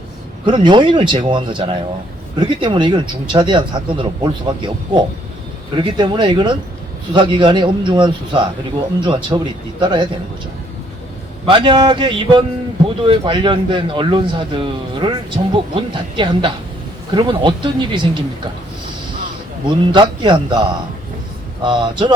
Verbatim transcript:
그런 요인을 제공한 거잖아요. 그렇기 때문에 이건 중차대한 사건으로 볼 수밖에 없고, 그렇기 때문에 이거는 수사기관의 엄중한 수사 그리고 엄중한 처벌이 뒤따라야 되는 거죠. 만약에 이번 보도에 관련된 언론사들을 전부 문 닫게 한다, 그러면 어떤 일이 생깁니까? 문 닫게 한다. 아, 저는